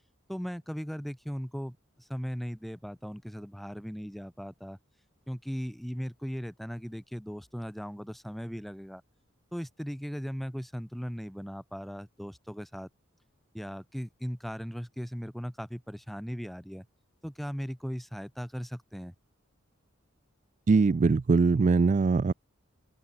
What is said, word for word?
तो मैं कभी-कभार देखिए उनको समय नहीं दे पाता, उनके साथ बाहर भी नहीं जा पाता, क्योंकि ये मेरे को ये रहता है ना कि देखिए दोस्तों के साथ जाऊँगा तो समय भी लगेगा। तो इस तरीके का जब मैं कोई संतुलन नहीं बना पा रहा दोस्तों के साथ, या कि इन कारणवश की वजह से मेरे को ना काफ़ी परेशानी भी आ रही है। तो क्या मेरी कोई सहायता कर सकते हैं? जी, बिल्कुल, मैं ना